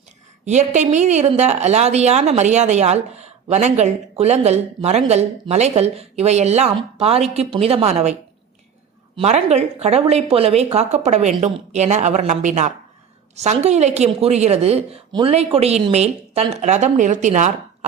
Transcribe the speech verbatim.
இயற்கை மீது இருந்த அலாதியான மரியாதையால் வனங்கள், குலங்கள், மரங்கள், மலைகள் இவையெல்லாம் பாரிக்கு புனிதமானவை. மரங்கள் கடவுளைப் போலவே காக்கப்பட வேண்டும் என அவர் நம்பினார். சங்க இலக்கியம் கூறுகிறது, முல்லை கொடியின் மேல் தன் ரதம் நிறுத்தினார்.